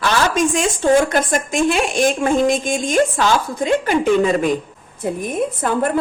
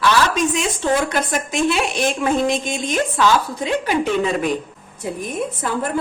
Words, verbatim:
आप इसे स्टोर कर सकते हैं एक महीने के लिए साफ सुथरे कंटेनर में। चलिए सांभर